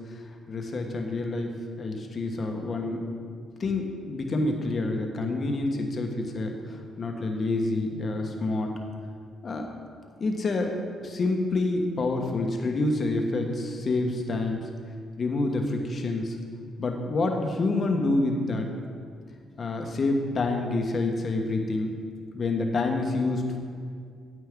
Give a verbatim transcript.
research and real life histories are one thing becoming clear. The convenience itself is a, not a lazy, uh, smart. Uh, it's a simply powerful. It's reduce the effects, saves times, remove the frictions. But what human do with that? Uh, save time decides everything. When the time is used